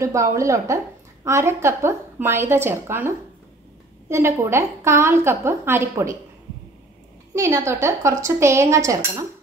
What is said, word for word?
ഒരു ബൗളിലോട്ട് അര കപ്പ് മൈദ ചേർക്കാണ്. ഇതിൻ്റെ കൂടെ കാൽ കപ്പ് അരിപ്പൊടി. ഇനി ഇതിനകത്തോട്ട് കുറച്ച് തേങ്ങ ചേർക്കണം.